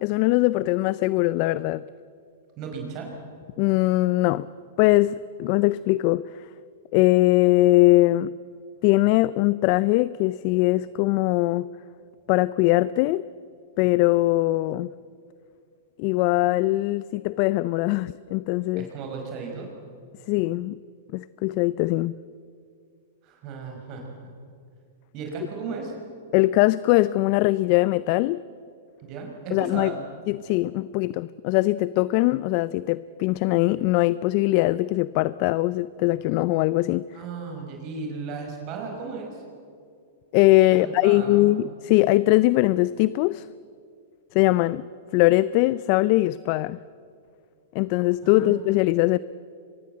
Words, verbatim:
Es uno de los deportes más seguros, la verdad. ¿No pincha? Mm, no, pues, ¿cómo te explico? Eh, tiene un traje que sí es como para cuidarte, pero igual sí te puede dejar morado. ¿Es Entonces, como acolchadito? sí, es colchadito, sí. ¿Y el casco cómo es? El casco es como una rejilla de metal. ¿Ya? O ¿Es sea, no hay, pesada? sí, sí, un poquito. O sea, si te tocan, o sea, si te pinchan ahí, no hay posibilidades de que se parta o se te saque un ojo o algo así. Ah, ya. ¿Y la espada cómo es? Es una Eh, espada, hay, ¿no? sí, hay tres diferentes tipos. Se llaman florete, sable y espada. Entonces tú te Ah, especializas en